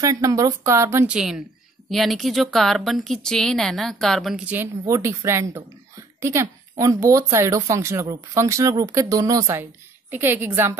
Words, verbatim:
Different number of carbon chain, यानी कि जो कार्बन की चेन है ना, कार्बन की चेन वो डिफरेंट हो, ठीक है, on both side of functional group, functional group के दोनों साइड, ठीक है। एक एग्जांपल